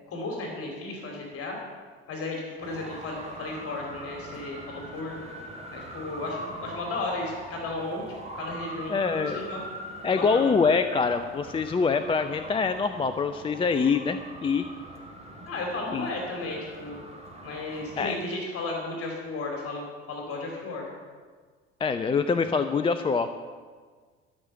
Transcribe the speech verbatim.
comum, né, que nem FIFA, G T A, mas aí, tipo, por exemplo, eu fa eu falei Forza, né, você falou Porto, aí, tipo, eu acho eu acho mó da hora isso, que cada um, tipo, cada região do mundo É, seja é igual uma o E, cara. Vocês, o E pra gente é normal, pra vocês é I, né? I, ah, eu falo I. é também, tipo, mas que nem tem É, gente que fala God of War, eu falo falo God of War. é, eu também falo Good of War.